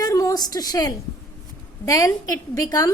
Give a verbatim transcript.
outermost shell, then it becomes